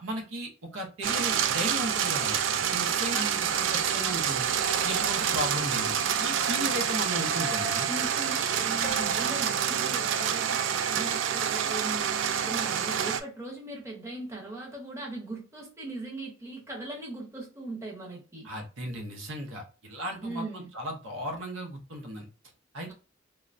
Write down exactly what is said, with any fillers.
మనకి ఒక తెలియని ధైర్యం ఉంటుంది కదండీ. ముఖ్యంగా మీకు ఖచ్చితంగా మీకు ఎటువంటి ప్రాబ్లమ్ లేదు. ఈ ఫీలింగ్ అయితే మనం ఉంటుందండి. రేపటి రోజు మీరు పెద్దయిన తర్వాత గూడా అవి గుర్తొస్తే నిజంగా ఇట్లా ఈ కథలన్నీ గుర్తొస్తూ ఉంటాయి మనకి. అదేండి నిజంగా. ఇలాంటివి మాత్రం హ్మ్. చాలా దారుణంగా గుర్తుంటుందండి. అయితే